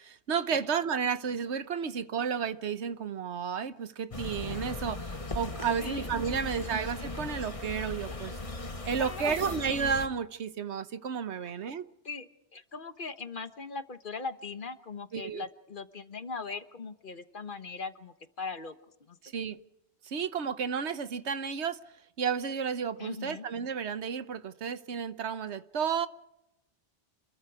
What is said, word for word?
No, que de todas maneras tú dices: "Voy a ir con mi psicóloga", y te dicen como: "Ay, pues, ¿qué tienes?". O o a veces mi familia me dice: "Ay, vas a ir con el loquero", y yo: "Pues, el loquero me ha ayudado muchísimo, así como me ven, ¿eh?". Sí, es como que, en más en la cultura latina, como que Sí. la lo tienden a ver como que de esta manera, como que es para locos, no sé. Sí, sí, como que no necesitan ellos, y a veces yo les digo: "Pues, ustedes Ujú. también deberían de ir, porque ustedes tienen traumas de to"